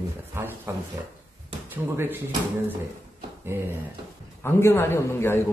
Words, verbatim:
사십삼 세, 천구백칠십오 년생. 예. 안경 안이 없는 게 아니고